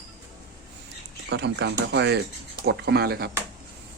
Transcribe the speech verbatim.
ก็ทำการค่อยๆกดเข้ามาเลยครับ